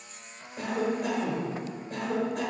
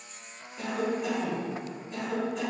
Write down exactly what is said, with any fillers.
(no speech)